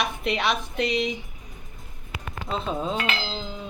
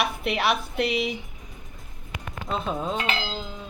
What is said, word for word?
আস্তে আস্তে। ওহো